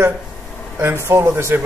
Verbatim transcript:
and follow this